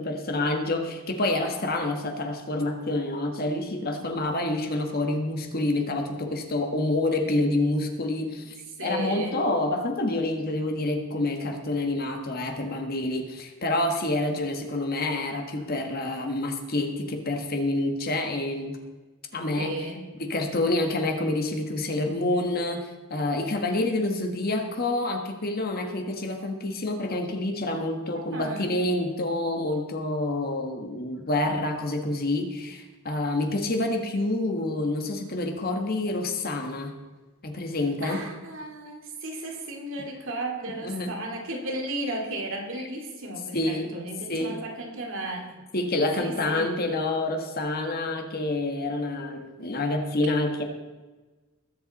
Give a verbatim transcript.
personaggio, che poi era strana la sua trasformazione, no? Cioè lui si trasformava e gli uscivano fuori i muscoli, diventava tutto questo omone pieno di muscoli. Era molto, abbastanza violento, devo dire, come cartone animato eh, per bambini. Però sì, hai ragione, secondo me era più per eh, maschietti che per femminucce. E a me, di cartoni, anche a me, come dicevi tu, Sailor Moon, eh, i Cavalieri dello Zodiaco, anche quello non è che mi piaceva tantissimo perché anche lì c'era molto combattimento, molto mm, guerra, cose così. Eh, mi piaceva di più, non so se te lo ricordi, Rossana. Hai presente? Ah, sì, sì, sì, me lo ricordo, Rossana, che bellino che era, bellissimo quel Sì, cartone, mi piaceva un sì. sacco anche a me. Sì, che la Sì, cantante, sì. no, Rossana, che era una, una ragazzina anche